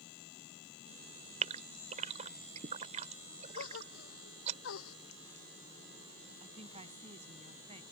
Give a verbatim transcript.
think I see it in your face.